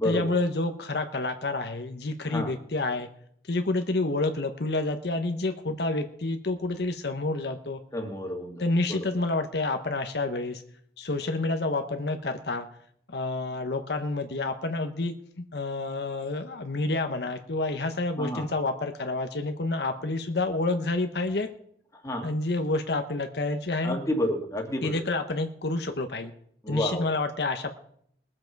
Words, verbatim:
बरोबर. त्याच्यामुळे जो खरा कलाकार आहे, जी खरी हां. व्यक्ती आहे, त्याची कुठेतरी ओळख लपविल्या जाते आणि जे खोटा व्यक्ती तो कुठेतरी समोर जातो. समोर होऊन तर जातो. निश्चितच बरोबर. मला वाटतंय आपण अशा वेळेस सोशल मीडियाचा वापर न करता अ, लोकांमध्ये आपण अगदी अ, मीडिया म्हणा किंवा ह्या सगळ्या हां. गोष्टींचा वापर करावा जेणेकरून आपली सुद्धा ओळख झाली पाहिजे हां. आणि जी गोष्ट आपल्याला करायची आहे, अगदी बरोबर, अगदी ती देखील बरोबर. आपण एक करू शकलो पाहिजे. तर निश्चित वॉव! मला वाटतंय अशा